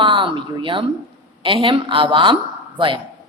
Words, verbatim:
आम यूयम अहम आवाम वयम।